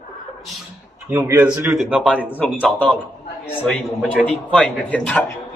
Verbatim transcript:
因为我们约的是六点到八点，但是我们早到了，所以我们决定换一个天台。